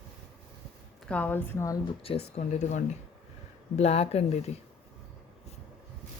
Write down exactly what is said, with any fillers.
కావాల్సిన వాళ్ళు బుక్ చేసుకోండి. ఇదిగోండి బ్లాక్ అండి, ఇది